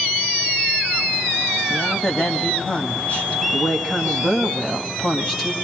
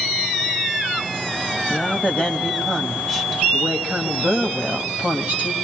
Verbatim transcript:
Rather than be punished the way Colonel Burwell punished him.